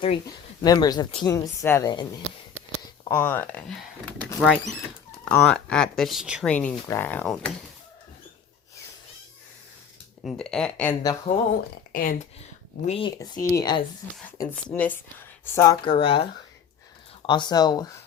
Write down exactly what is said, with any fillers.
three members of Team seven on right on at this training ground. And, and the whole, and we see as, as Miss Sakura also